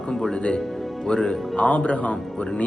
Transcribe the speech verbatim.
பொழுது ஒரு ஆபிரகாம் ஒரு